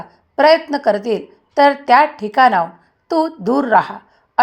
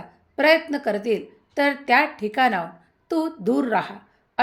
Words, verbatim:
प्रयत्न करतील तर त्या ठिकाणाहून तू दूर राहा